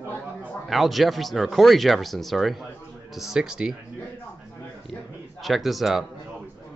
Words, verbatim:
Al Jefferson, or Corey Jefferson, sorry, to sixty. Yeah. Check this out.